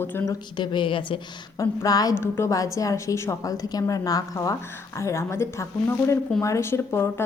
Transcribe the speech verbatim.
প্রচণ্ড খিদে পেয়ে গেছে, কারণ প্রায় দুটো বাজে আর সেই সকাল থেকে আমরা না খাওয়া। আর আমাদের ঠাকুরনগরের কুমারেশের পরোটা